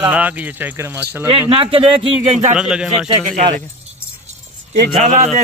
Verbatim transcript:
नाक ये चेक करें माशाल्लाह, एक नाक के देखिए, ये झाला